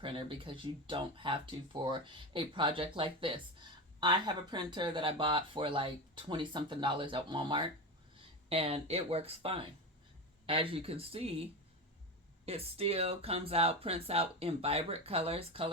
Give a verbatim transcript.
printer because you don't have to for a project like this. I have a printer that I bought for like twenty something dollars at Walmart, and it works fine. As you can see, it still comes out, prints out in vibrant colors, colors